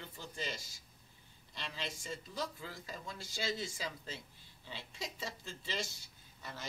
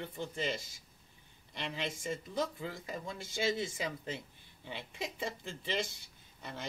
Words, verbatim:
beautiful dish. And I said, look, Ruth, I want to show you something. And I picked up the dish, and I